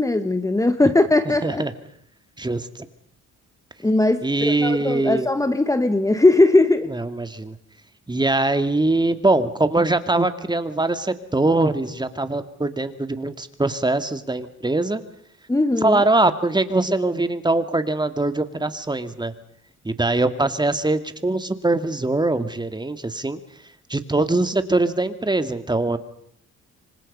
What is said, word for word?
mesmo, entendeu? Justo. Mas e... é só uma brincadeirinha. Não, imagina. E aí, bom, como eu já estava criando vários setores, já estava por dentro de muitos processos da empresa, uhum. falaram, ah, por que que você não vira então um coordenador de operações, né? E daí eu passei a ser tipo um supervisor ou gerente, assim, de todos os setores da empresa. Então,